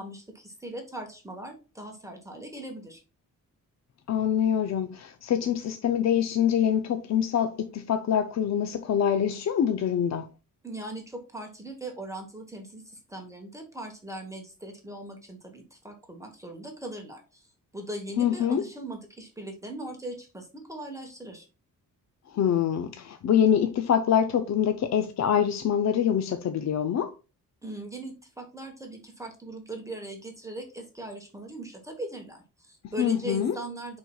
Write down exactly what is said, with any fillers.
almışlık hissiyle tartışmalar daha sert hale gelebilir. Anlıyorum. Seçim sistemi değişince yeni toplumsal ittifaklar kurulması kolaylaşıyor mu bu durumda? Yani çok partili ve orantılı temsil sistemlerinde partiler mecliste etkili olmak için tabii ittifak kurmak zorunda kalırlar. Bu da Hı yeni ve hı. alışılmadık işbirliklerinin ortaya çıkmasını kolaylaştırır. Hımm. Bu yeni ittifaklar toplumdaki eski ayrışmaları yumuşatabiliyor mu? Hmm, Yeni ittifaklar tabii ki farklı grupları bir araya getirerek eski ayrışmaları yumuşatabilirler. Hı Böylece hı. insanlar